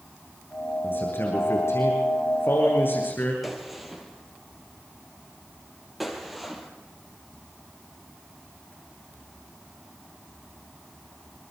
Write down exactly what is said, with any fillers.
On September fifteenth, following this experience,